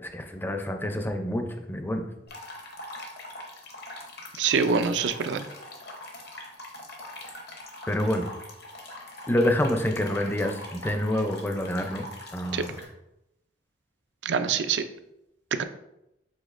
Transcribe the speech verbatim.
Es que centrales franceses hay muchos, muy buenos. Sí, bueno, eso es verdad. Pero bueno, lo dejamos en que Rubén Díaz de nuevo vuelva a ganar, ¿no? Ah, sí. Gana, sí, sí.